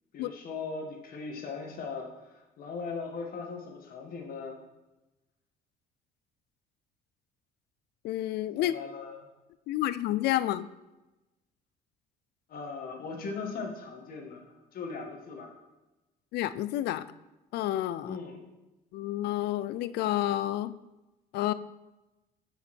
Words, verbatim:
比如我说，你可以想一想，狼来了会发生什么场景呢？嗯，那狼来了，水果常见吗？呃，我觉得算常见的，就两个字吧。两个字的，呃嗯，呃，那个呃